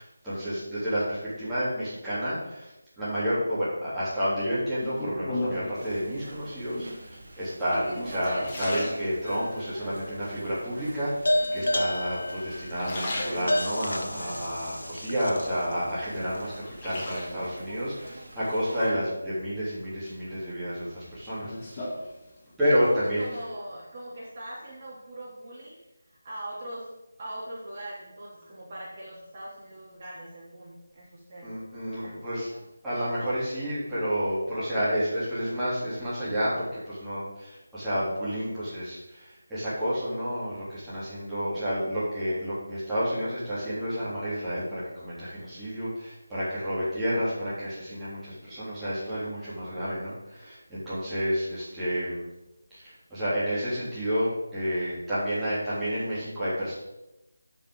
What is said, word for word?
Entonces, desde la perspectiva mexicana, la mayor, o bueno, hasta donde yo entiendo, por lo menos la mayor parte de mis conocidos, están, o sea, saben que Trump pues, es solamente una figura pública que está pues, destinada a manipular, ¿no? A, a, pues, sí, a, o sea, a, a generar más capital para Estados Unidos a costa de, las, de miles y miles y miles de vidas de otras personas. Pero también... Como, como que está haciendo puro bullying a otros, a otros lugares, entonces, como para que los Estados Unidos ganen, según es usted. Mm, mm, pues a lo mejor sí, pero, pero o sea, es, es, pues, es más, es más allá, porque pues no, o sea, bullying pues es, es acoso, ¿no? Lo que están haciendo, o sea, lo que, lo que Estados Unidos está haciendo es armar a Israel para que cometa genocidio, para que robe tierras, para que asesine a muchas personas, o sea, es algo mucho más grave, ¿no? Entonces, este, o sea, en ese sentido, eh, también, hay- también en México hay personas.